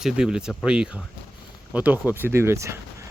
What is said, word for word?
Всі дивляться, проїхав. Ото хлопці дивляться.